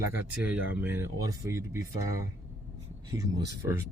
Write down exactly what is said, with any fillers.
Like I tell y'all, man, in order for you to be found, you must first